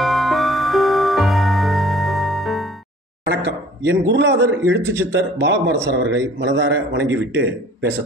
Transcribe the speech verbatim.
வணக்கம். என் குருநாதர் எழுத்து சித்தர் பாலகுமார சார் அவர்களை மனதார வணங்கிவிட்டு பேச